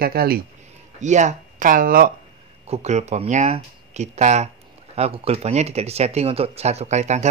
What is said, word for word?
tiga kali. Iya, kalau Google Form-nya kita uh, Google Form-nya tidak disetting untuk satu kali tanggal